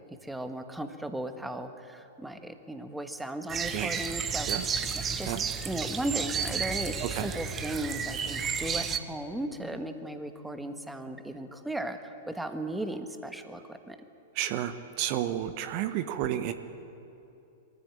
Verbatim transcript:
You feel more comfortable with how my, you know, voice sounds on recording. So Yeah. Yeah. just, you know, wondering, are there any Okay. simple things I can do at home to make my recording sound even clearer without needing special equipment? Sure. So try recording it